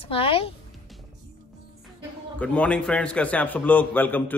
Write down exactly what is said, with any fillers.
Smile. Good morning friends, कैसे हैं आप सब लोग। Welcome to